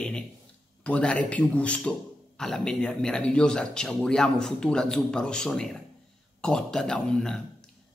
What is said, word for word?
Bene, può dare più gusto alla meravigliosa, ci auguriamo, futura zuppa rossonera, cotta da un